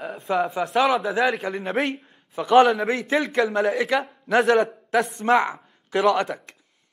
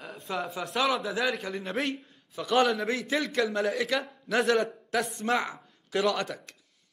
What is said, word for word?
فسرد ذلك للنبي، فقال النبي: تلك الملائكة نزلت تسمع قراءتك.